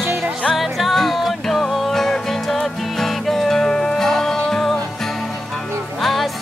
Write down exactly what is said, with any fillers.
shines on your Kentucky girl. I